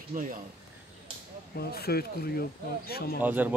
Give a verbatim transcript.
Tula yağı. Söğüt kuruyor. Şam